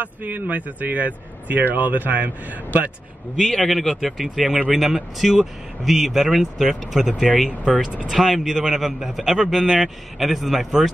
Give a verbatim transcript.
Me and my sister, you guys see her all the time, but we are gonna go thrifting today. I'm gonna bring them to the Veterans Thrift for the very first time. Neither one of them have ever been there, and this is my first